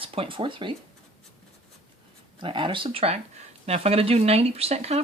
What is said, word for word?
zero point four three. I add or subtract. Now if I'm going to do ninety percent confidence,